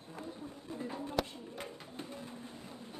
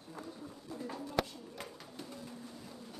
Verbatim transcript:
내 성장시